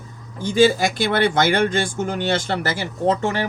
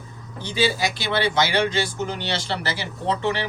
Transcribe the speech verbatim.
ঈদের একেবারে ভাইরাল ড্রেসগুলো নিয়ে আসলাম। দেখেন কটনের